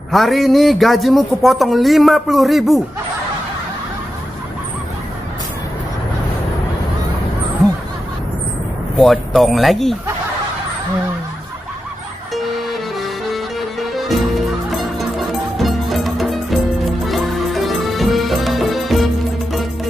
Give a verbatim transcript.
Hari ini gajimu kupotong lima puluh ribu. Huh, potong lagi. Hmm.